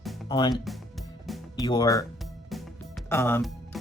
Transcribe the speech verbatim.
on your um,